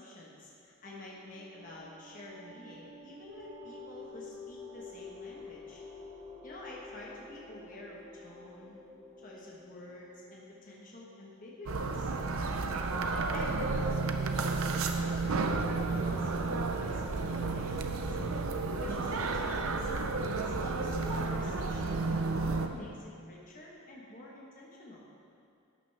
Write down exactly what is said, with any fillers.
assumptions I might make about shared meaning, even with people who speak the same language. You know, I try to be aware of tone, choice of words, and potential ambiguities. I hope also consider subtleties in how I speak my feelings, which sometimes supports a conversation, makes it richer and more intentional.